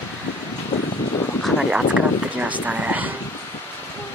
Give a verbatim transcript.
かなり暑くなってきましたね。